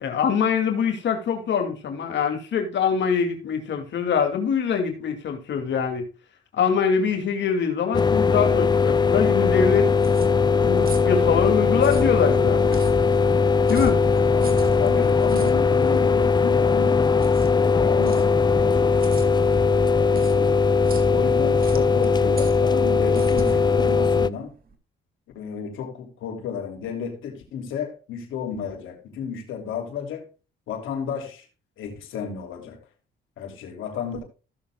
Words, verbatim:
E, Almanya'da bu işler çok zormuş ama yani sürekli Almanya'ya gitmeye çalışıyoruz herhalde. Bu yüzden gitmeye çalışıyoruz yani. Almanya'da bir işe girdiği zaman daha sonra yine devlet yasaları uygular diyorlar. Değil mi? Çok korkuyorlar. Yani devletteki kimse güçlü olmayacak. Bütün güçler dağıtılacak. Vatandaş eksenli olacak. Her şey. Vatandaş